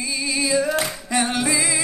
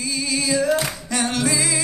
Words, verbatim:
and live.